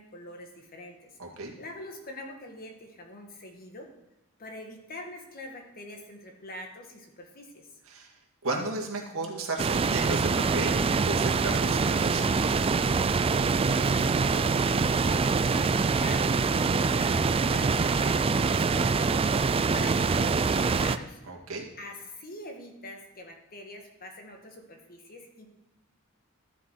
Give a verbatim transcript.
colores diferentes. Okay. Lávalos con agua caliente y jabón seguido para evitar mezclar bacterias entre platos y superficies. ¿Cuándo es mejor usar cepillos de papel o secadores de personas? Ok. Así evitas que bacterias pasen a otras superficies y